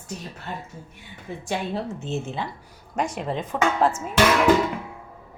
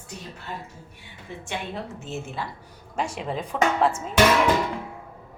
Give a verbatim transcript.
Step আর কি। তো যাই হোক দিয়ে দিলাম, ব্যাস এবারে ফুটুক পাঁচ মিনিট।